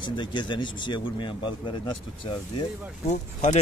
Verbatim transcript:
İçinde gezen hiçbir şeye vurmayan balıkları nasıl tutacağız diye. Bu palet